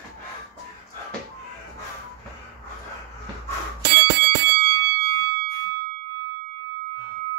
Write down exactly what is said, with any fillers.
(no speech)